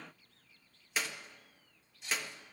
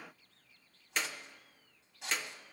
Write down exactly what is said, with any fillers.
(no speech)